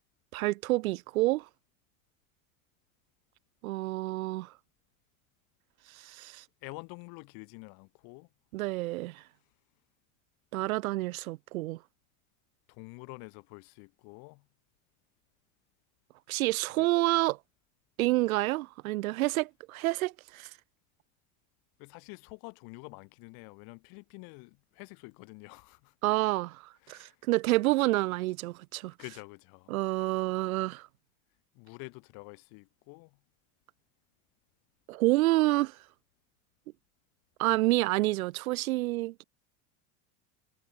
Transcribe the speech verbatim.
발톱이고 어 애완동물로 기르지는 않고 네. 날아다닐 수 없고 동물원에서 볼 수 있고 혹시 소인가요? 아닌데 회색 회색? 사실 소가 종류가 많기는 해요. 왜냐면 필리핀은 회색 소 있거든요. 아 근데 대부분은 아니죠. 그쵸? 그죠, 그죠. 어... 물에도 들어갈 수 있고 곰... 암이 아니죠. 초식...